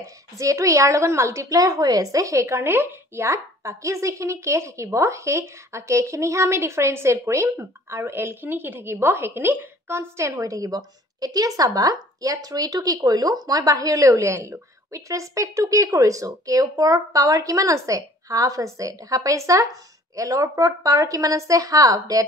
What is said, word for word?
যেহেতু ইয়াৰ লগত মাল্টিপ্লায়াৰ হৈ আছে সেইকাৰণে ইয়াত বাকি যিখিনি k থাকিব সেই k খিনিহে আমি ডিফাৰেন্সিয়েট কৰিম আৰু l খিনি কি থাকিব সেইখিনি কনস্ট্যান্ট হৈ থাকিব এতিয়া চাবা ইয়া three টো কি কৰিলো মই বাহিৰলৈ উলিয়াই আনিলো with respect to k কৰিছো k ওপৰত পাৱাৰ কিমান আছে half আছে দেখা পাইছা l ওপৰত পাৱাৰ কিমান আছে half